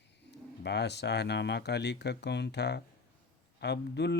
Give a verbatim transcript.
बादशाहनामा का लेखक कौन था? अब्दुल